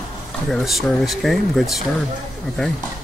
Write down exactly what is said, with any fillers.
I got a service game. Good serve. Okay.